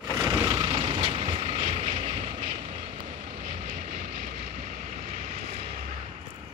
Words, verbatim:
(no speech)